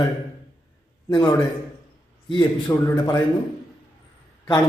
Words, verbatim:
നിങ്ങളുടെ ഈ എപ്പിസോഡിലൂടെ പറയുന്നു. കാണും